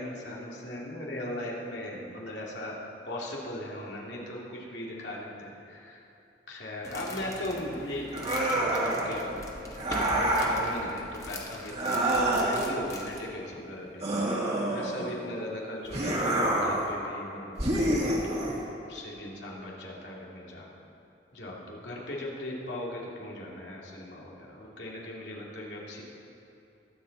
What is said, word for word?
इंसान उससे है ना रियल लाइफ में मतलब ऐसा पॉसिबल है होना, नहीं तो कुछ भी दिखा देते हैं। खैर, अब मैं तो यही प्रेफ़र करता हूँ कि अपनी लाइफ स्लो ही रहे, तो पैसा भी इतना महँगी हो गई ना टेलीविज़न घर में, पैसा भी इतना ज़्यादा खर्च हो गया है, घर पे भी मतलब कभी लैपटॉप से भी इंसान बच जाता है अगर नहीं जा जाओ तो। घर पे जब देख पाओगे तो क्यों जाना है सिनेमा वगैरह, और कहीं न कहीं मुझे लगता है वेब सी